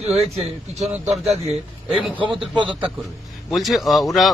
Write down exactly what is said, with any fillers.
হয়েছে পিছনের দরজা দিয়ে এই মুখ্যমন্ত্রী পদত্যাগ করবে বলছে ওরা